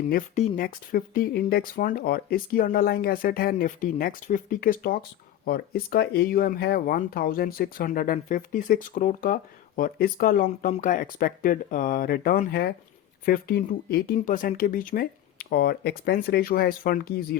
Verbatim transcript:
Nifty next fifty index fund और इसकी underlying asset है निफ्टी नेक्स्ट फिफ्टी के स्टॉक्स और इसका एयूएम है one thousand six hundred fifty six crore का और इसका लॉन्ग टर्म का एक्सपेक्टेड रिटर्न है फिफ्टीन टू एटीन परसेंट के बीच में और एक्सपेंस रेशो है इस फंड की